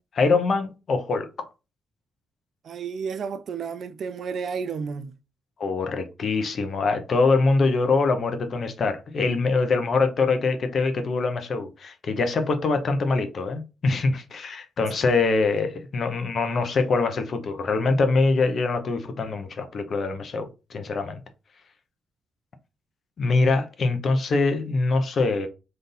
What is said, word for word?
¿Iron Man o Hulk? Ahí desafortunadamente muere Iron Man. Correctísimo. Ah, todo el mundo lloró la muerte de Tony Stark, el me- de los mejores actores que, que, te- que tuvo la M C U, que ya se ha puesto bastante malito, ¿eh? Entonces, no, no, no sé cuál va a ser el futuro. Realmente a mí ya, ya no estoy disfrutando mucho las películas del M C U, sinceramente. Mira, entonces, no sé.